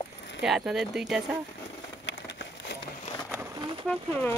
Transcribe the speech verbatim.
त्यो हातमा त दुईटा छ।